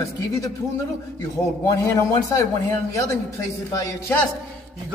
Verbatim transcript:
Let's give you the pool noodle. You hold one hand on one side, one hand on the other, and you place it by your chest.